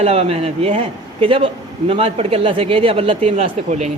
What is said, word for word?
अलावा मेहनत ये है कि जब नमाज पढ़ के अल्लाह से कह दिया अब अल्लाह तीन रास्ते खोलेंगे,